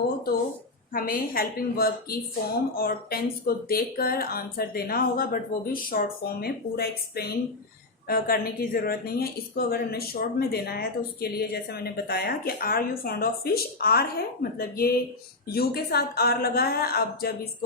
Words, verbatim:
हो तो हमें हेल्पिंग वर्ब की फॉर्म और टेंस को देखकर आंसर देना होगा, बट वो भी शॉर्ट फॉर्म में, पूरा एक्सप्लेन करने की ज़रूरत नहीं है। इसको अगर हमने शॉर्ट में देना है तो उसके लिए जैसे मैंने बताया कि are you fond of fish, are है मतलब ये यू के साथ आर लगा है। अब जब इसको